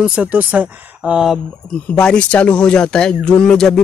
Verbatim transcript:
से तो बारिश चालू हो जाता है जून में। जब भी